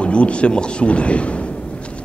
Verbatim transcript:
वजूद से मकसूद है।